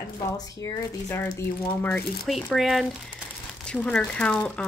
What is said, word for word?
cotton balls here. These are the Walmart Equate brand, two hundred count. Um,